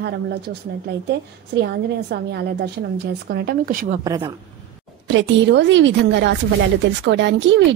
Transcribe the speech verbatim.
హారంలో చూసినట్లయితే శ్రీ ఆంజనేయ స్వామి ఆలయ దర్శనం చేసుకునటం మీకు శుభప్రదం. ప్రతిరోజు ఈ విధంగా రాశి ఫలాలు తెలుసుకోవడానికి